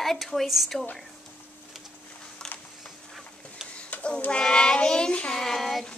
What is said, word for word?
A toy store. Aladdin had